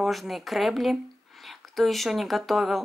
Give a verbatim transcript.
Творожные кребли, кто еще не готовил.